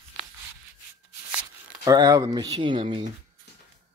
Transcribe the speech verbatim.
Or out of the machine, I mean.